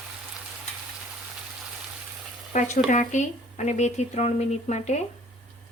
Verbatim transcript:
પાછું ઢાંકી અને બે થી ત્રણ મિનિટ માટે